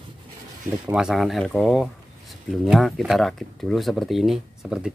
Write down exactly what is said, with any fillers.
Untuk pemasangan elko sebelumnya kita rakit dulu seperti ini, seperti